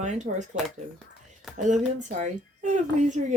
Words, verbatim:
Taurus Collective. I love you, I'm sorry. Oh, please forgive